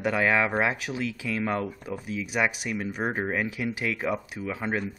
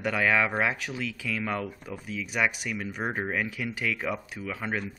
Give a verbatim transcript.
that I have are actually came out of the exact same inverter and can take up to one hundred